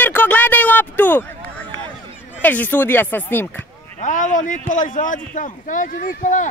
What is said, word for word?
Mirko, gledaj loptu! Beži sudija sa snimka. Alo, Nikola, izađi tamo. Izađi, Nikola!